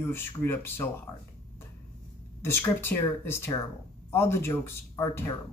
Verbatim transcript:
You have screwed up so hard. The script here is terrible. All the jokes are terrible.